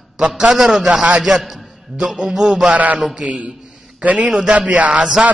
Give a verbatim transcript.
په قدر د حاجت د اوبو بارانو کې کني نو دا بیا عذاب